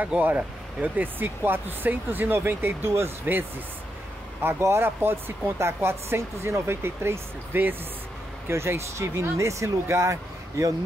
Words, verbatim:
Agora, eu desci quatrocentas e noventa e duas vezes. Agora pode-se contar quatrocentas e noventa e três vezes que eu já estive nesse lugar e eu